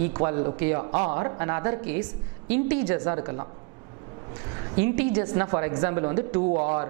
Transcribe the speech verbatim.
equal, okay, or another case integers are irukkalam. Integers na for example வந்து two or